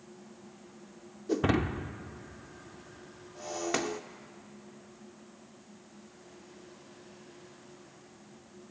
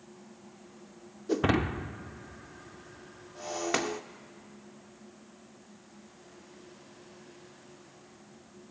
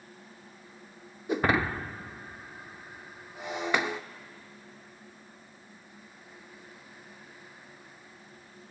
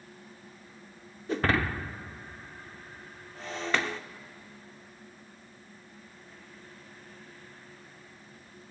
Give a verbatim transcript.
(no speech)